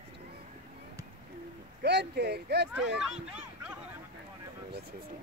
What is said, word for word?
Good kick, good kick.